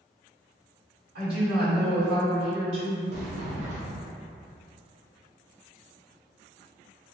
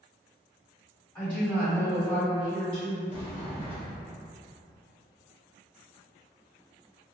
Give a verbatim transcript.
I do not know if I were here too.